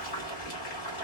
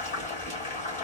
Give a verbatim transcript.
(no speech)